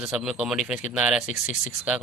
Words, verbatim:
सब में common difference कितना आ रहा है, सिक्स सिक्स सिक्स का